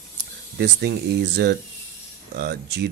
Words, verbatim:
this thing is uh, uh, G